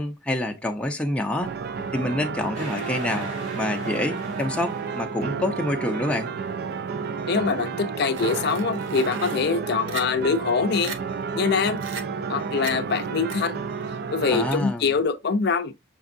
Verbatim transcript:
hay là trồng ở sân nhỏ thì mình nên chọn cái loại cây nào mà dễ chăm sóc mà cũng tốt cho môi trường nữa bạn? Nếu mà bạn thích cây dễ sống á, thì bạn có thể chọn à, lưỡi hổ nè, nha đam hoặc là vạn niên thanh, bởi vì chúng À, chịu được bóng râm